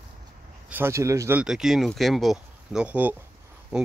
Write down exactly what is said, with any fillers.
سا چې لږ دلته کینو کیمپو دا خو